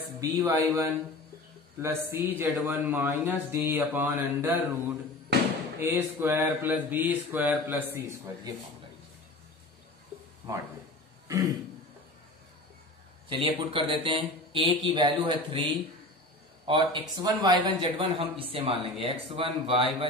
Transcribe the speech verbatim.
B Y one plus सी Z one minus D upon under root ए square plus B square plus सी square, ये formula model. चलिए put कर देते हैं। ए की value है थ्री और x one Y one Z one हम इससे मान लेंगे। X one Y one